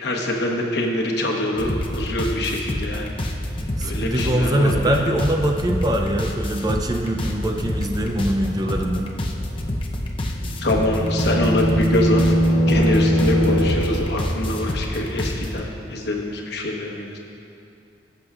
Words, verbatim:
Her seferinde peyniri çalıyordu, bozuyoruz bir şekilde yani. Öyle bir Gonzales, ben bir ona bakayım bari ya. Şöyle bir açayım, bir bakayım, izleyeyim onun videolarını. Tamam, sen ona bir göz at. Kendi üstünde konuşuyoruz. Aklımda başka eskiden izlediğimiz bir şeyler.